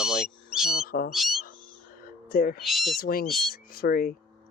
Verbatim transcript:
family. Uh-huh. There, his wings free.